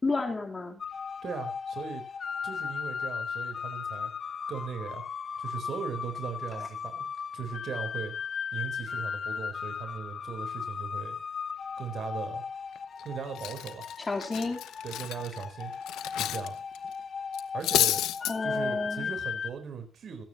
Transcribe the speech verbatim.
乱了吗？对啊，所以就是因为这样，所以他们才更那个呀，就是所有人都知道这样子发，就是这样会引起市场的波动，所以他们做的事情就会更加的更加的保守了，小心，对，更加的小心，是这样。而且就是其实很多这种巨额